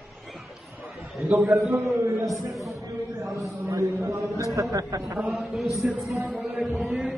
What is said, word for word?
Donc la semaine, on peut